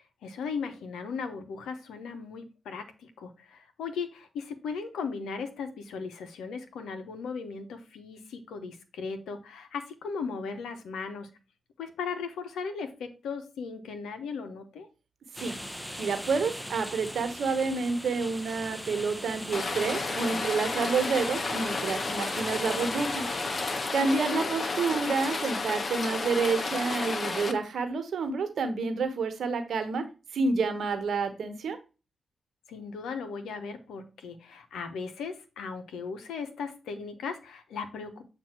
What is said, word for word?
Eso de imaginar una burbuja suena muy práctico. Oye, ¿y se pueden combinar estas visualizaciones con algún movimiento físico discreto, así como mover las manos, pues para reforzar el efecto sin que nadie lo note? Sí, mira, puedes apretar suavemente una pelota antiestrés o entrelazar los dedos mientras imaginas la burbuja. Cambiar la postura, sentarte más derecha y relajar los hombros también refuerza la calma sin llamar la atención. Sin duda lo voy a ver porque a veces, aunque use estas técnicas, la preocupación